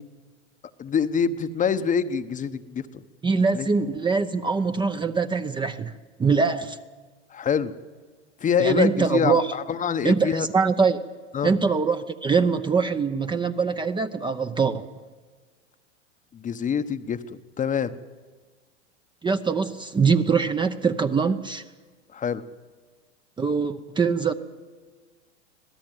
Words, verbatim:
دي, دي بتتميز بايه جزيره الجفتون؟ دي لازم لازم اول ما تروح الغردقه تحجز رحله من الاخر. حلو. فيها يعني ايه بقى الجزيره؟ عباره عن ايه؟ انت فيها... اسمعني طيب. آه. انت لو رحت غير ما تروح المكان اللي انا بقول لك عليه ده تبقى غلطان. جزيره الجفتون تمام يا اسطى. بص دي بتروح هناك تركب لانش. حلو. وتنزل